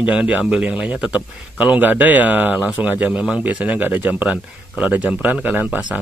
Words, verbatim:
Jangan diambil yang lainnya, tetap kalau nggak ada ya langsung aja. Memang biasanya nggak ada jamperan. Kalau ada jamperan kalian pasang